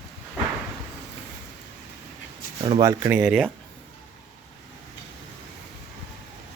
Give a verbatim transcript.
ഇതാണ് balcony area.